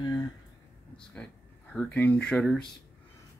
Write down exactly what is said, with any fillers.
There. It's got hurricane shutters.